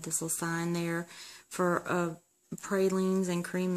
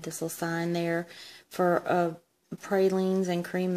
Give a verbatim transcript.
this little sign there for uh, pralines and cream